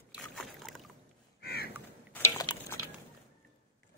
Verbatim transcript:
(no speech)